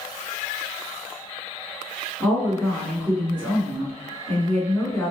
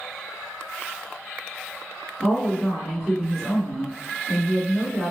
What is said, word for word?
All was gone, including his own mount, and he had no doubt